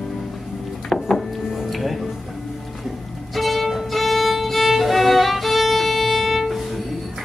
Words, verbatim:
Okay.